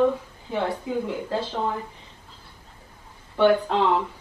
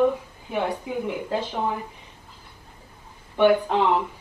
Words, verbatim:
Y'all excuse me if that's showing. But um